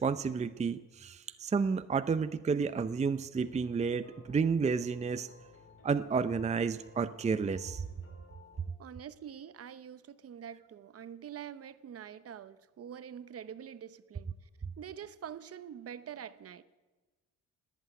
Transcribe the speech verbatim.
responsibility. Some automatically assume sleeping late, bring laziness, unorganized, or careless. Honestly, I used to think that too until I met night owls who were incredibly disciplined. They just function better at night.